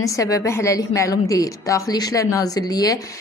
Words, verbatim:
Səbəbi hələlik məlum deyil. Daxili İşlər Nazirliyi